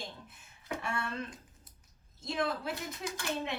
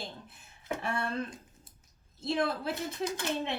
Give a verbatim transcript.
Um, you know, with the twin flames,